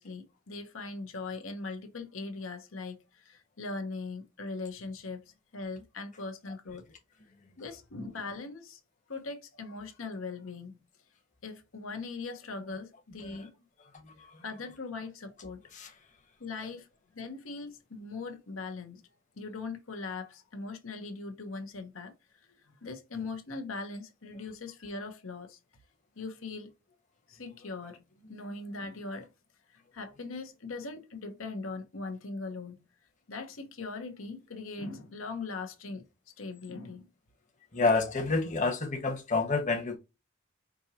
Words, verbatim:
They find joy in multiple areas like learning, relationships, health, and personal growth. This balance protects emotional well being. If one area struggles, the other provides support. Life then feels more balanced. You don't collapse emotionally due to one setback. This emotional balance reduces fear of loss. You feel secure knowing that your happiness doesn't depend on one thing alone. That security creates long lasting stability. Yeah, stability also becomes stronger when you